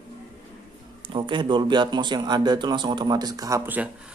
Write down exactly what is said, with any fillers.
Oke, Dolby Atmos yang ada itu langsung otomatis kehapus ya.